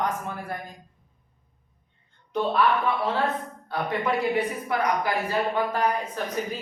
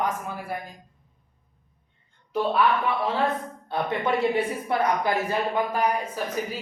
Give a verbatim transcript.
पास माने जाएंगे। तो आपका ऑनर्स पेपर के बेसिस पर आपका रिजल्ट बनता है। सब्सिडी